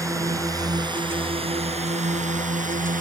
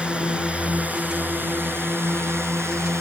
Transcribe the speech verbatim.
(no speech)